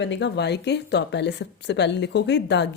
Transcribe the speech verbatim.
बनेगा वाई के, तो आप पहले सबसे पहले लिखोगे दागी